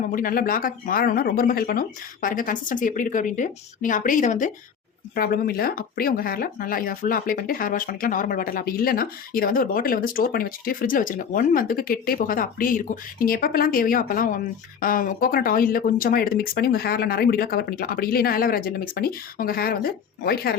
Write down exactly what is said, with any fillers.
நம்ம முடி நல்லா பிளாக்காக மாறணும்னா ரொம்ப ரொம்ப ஹெல்ப் பண்ணும். பாருங்கள் கன்சிஸ்டன்சி எப்படி இருக்குது அப்படின்ட்டு. நீங்கள் அப்படியே இதை வந்து ப்ராப்ளமும் இல்லை, அப்படியே உங்கள் ஹேரில் நல்லா இதை ஃபுல்லாக அப்ளை பண்ணிட்டு ஹேர் வாஷ் பண்ணிக்கலாம் நார்மல் வாட்டரில். அப்படி இல்லைனா இதை வந்து ஒரு பாட்டில் வந்து ஸ்டோர் பண்ணி வச்சுட்டு ஃப்ரிட்ஜில் வச்சுருங்க. ஒன் மந்த்துக்கு கெட்டே போகாது, அப்படியே இருக்கும். நீங்கள் எப்பப்பெல்லாம் தேவையோ அப்போல்லாம் கோகோனட் ஆயிலில் கொஞ்சமாக எடுத்து மிக்ஸ் பண்ணி உங்கள் ஹேரில் நிறைய முடிக்கலாம் கவர் பண்ணிக்கலாம். அப்படி இல்லைனா ஆலோவேரா ஜெல் மிக்ஸ் பண்ணி உங்கள் ஹேர் வந்து ஒயிட் ஹேர்